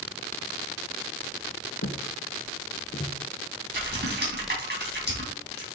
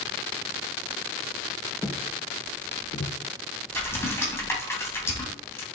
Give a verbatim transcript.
(no speech)